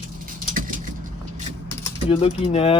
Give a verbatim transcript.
You looking at